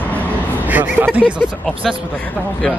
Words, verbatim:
I think he's obs obsessed with us. What the hell's going